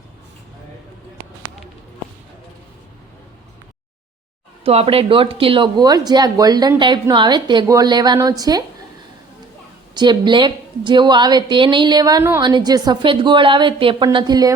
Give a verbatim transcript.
તો આપણે દોઢ કિલો ગોળ, જે આ ગોલ્ડન ટાઈપનો આવે તે ગોળ લેવાનો છે. જે બ્લેક જેવો આવે તે નહીં લેવાનો, અને જે સફેદ ગોળ આવે તે પણ નથી લેવાનો.